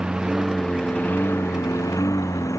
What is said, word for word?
(no speech)